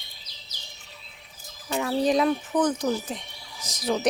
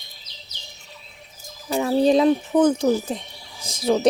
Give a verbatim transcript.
আর আমি এলাম ফুল তুলতে রোদে।